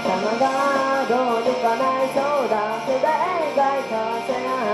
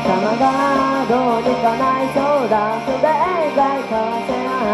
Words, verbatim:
棚がどうにかなりそうだそれ以外探せない